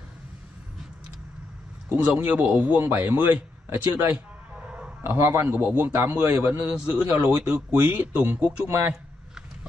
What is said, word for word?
Cũng giống như bộ vuông bảy mươi ở trước đây, hoa văn của bộ vuông tám mươi vẫn giữ theo lối tứ quý, tùng, cúc, trúc, mai.